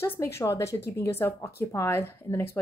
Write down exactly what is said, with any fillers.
just make sure that you're keeping yourself occupied in the next